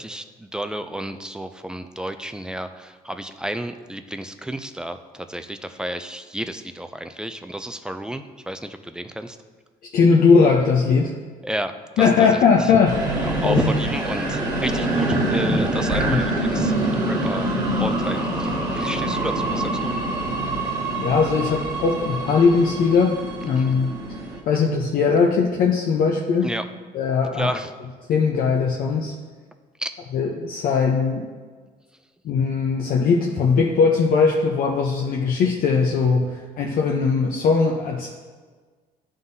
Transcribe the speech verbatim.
ich dolle und so vom Deutschen her habe ich einen Lieblingskünstler tatsächlich, da feiere ich jedes Lied auch eigentlich und das ist Faroon. Ich weiß nicht, ob du den kennst? Ich kenne Durak, das Lied. Ja, das tatsächlich auch von ihm und richtig gut. Äh, das ist einer meiner Lieblingsrapper all time. Wie stehst du dazu? Was sagst du? Ja, also ich habe auch ein paar Lieblingslieder. Ähm, weiß nicht, ob du das Sierra Kid kennst zum Beispiel. Ja, Der klar. hat extrem geile Songs. Also Sein, mh, sein Lied von Big Boy zum Beispiel, wo einfach so eine Geschichte so einfach in einem Song als